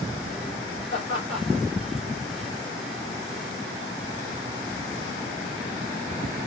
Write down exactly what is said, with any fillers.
(no speech)